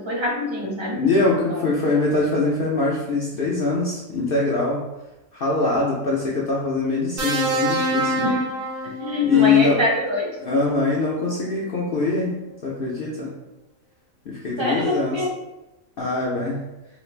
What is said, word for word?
Foi rapidinho, sabe? E eu que fui, foi inventar de fazer enfermagem, fiz três anos, integral, ralado, parecia que eu tava fazendo medicina, de tão difícil. E Manhã e não, tarde e noite. aham, e não consegui concluir, tu acredita? Eu fiquei três Sério? Por anos. quê? Ah, velho.